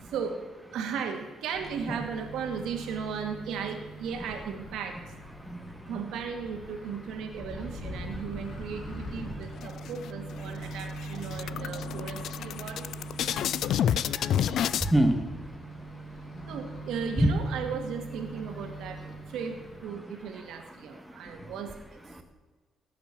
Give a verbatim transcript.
So, hi, can we have a conversation on A I, A I impacts, comparing inter- internet evolution and human creativity with a focus on adaptation and uh, curiosity about it? Hmm. So, uh, you know, I was just thinking about that trip to Italy last year and was